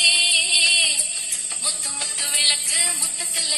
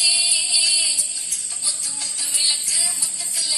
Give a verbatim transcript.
முத்து முத்து விளக்கு முத்தத்தில்